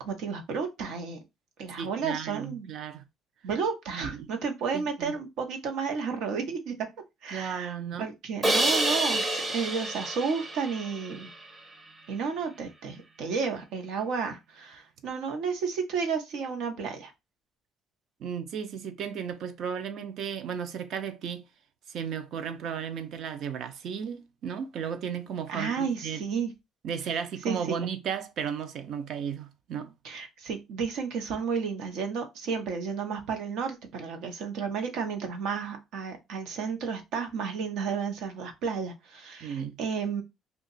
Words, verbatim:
como te digo, es bruta, eh, las Sí, olas claro, son claro. brutas, no te puedes Sí, meter claro. un poquito más de las rodillas, Claro, ¿no? porque no, no, s ellos se asustan y y no, no, te te te lleva el agua. No, no, necesito ir así a una playa. Mm, sí, sí, sí, te entiendo. Pues probablemente, bueno, cerca de ti se me ocurren probablemente las de Brasil, ¿no? Que luego tienen como fama de Ay, ser sí, de ser así sí, como sí. bonitas, pero no sé, nunca he ido, ¿no? Sí, dicen que son muy lindas, yendo siempre yendo más para el norte, para lo que es Centroamérica, mientras más a al centro estás, más lindas deben ser las playas. Sí. Em